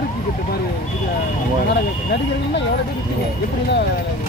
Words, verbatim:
நடிகர்கள்